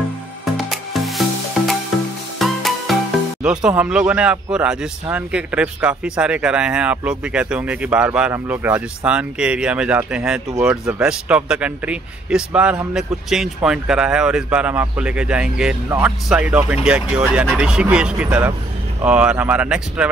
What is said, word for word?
दोस्तों हम लोगों ने आपको राजस्थान के ट्रिप्स काफ़ी सारे कराए हैं। आप लोग भी कहते होंगे कि बार बार हम लोग राजस्थान के एरिया में जाते हैं towards the waste of the country. इस बार हमने कुछ चेंज पॉइंट करा है और इस बार हम आपको लेके जाएंगे नॉर्थ साइड ऑफ इंडिया की ओर, यानी ऋषिकेश की तरफ। और हमारा नेक्स्ट ट्रैवल